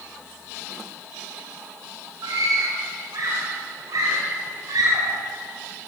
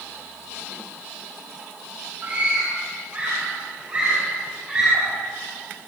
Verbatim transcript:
(no speech)